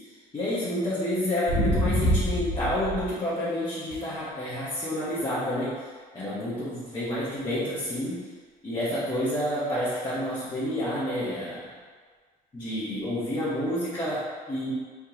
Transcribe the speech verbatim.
E é isso, muitas vezes ela é muito mais sentimental do que propriamente dita ra- é, racionalizada, né? Ela muito vem mais de dentro, assim, e essa coisa parece que tá no nosso D N A, né? De ouvir a música e